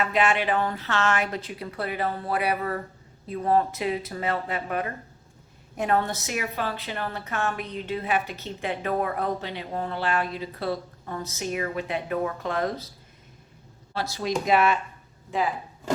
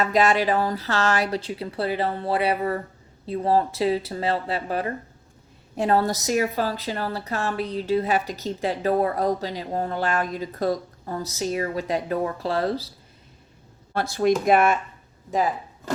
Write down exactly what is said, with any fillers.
I've got it on high, but you can put it on whatever you want to to melt that butter. And on the sear function on the combi, you do have to keep that door open. It won't allow you to cook on sear with that door closed. Once we've got that